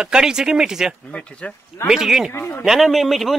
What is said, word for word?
कड़ी से कि मीठी से मीठी से मीठी की ना ना मीठी